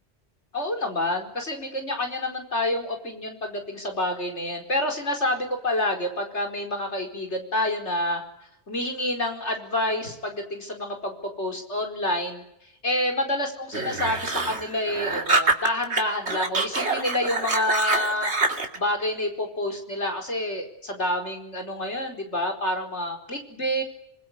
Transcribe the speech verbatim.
Oo naman, kasi may kanya-kanya naman tayong opinyon pagdating sa bagay na 'yan. Pero sinasabi ko palagi pagka may mga kaibigan tayo na humihingi ng advice pagdating sa mga pagpo-post online, eh, madalas kong sinasabi sa kanila, eh, ano, dahan-dahan lang. 'Wag isipin nila yung mga bagay na ipo-post nila kasi sa daming ano ngayon, 'di ba, parang mga clickbait.